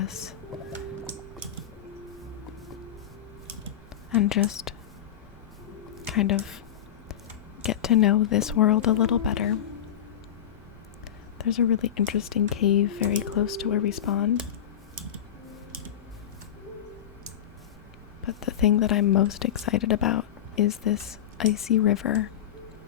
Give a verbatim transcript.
and just kind of get to know this world a little better. There's a really interesting cave very close to where we spawned. But the thing that I'm most excited about is this icy river